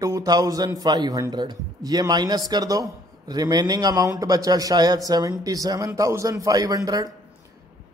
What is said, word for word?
Two thousand five hundred, ये minus कर दो, रिमेनिंग अमाउंट बचा शायद seventy seven thousand five hundred.